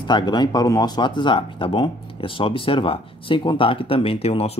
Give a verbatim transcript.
Instagram e para o nosso WhatsApp, tá bom? É só observar. Sem contar que também tem o nosso